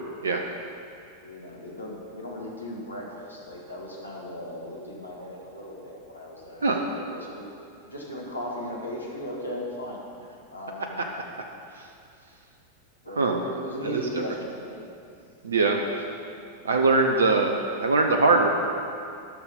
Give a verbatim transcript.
Yeah. You know, they don't, they don't really do breakfast. Like that was kind of uh, what they did in my little thing when I was there. Huh. Just, do, just doing coffee and a pastry, okay, fine. Um, huh. That is different. Yeah. I learned, uh, I learned the hard way.